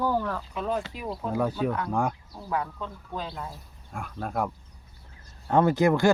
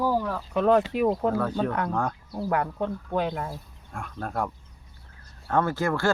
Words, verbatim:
โมงแล้วก็รอคิวคนมันอังโรงพยาบาลคนป่วยหลายอ่ะนะครับเอาเมื่อกี้มันขึ้น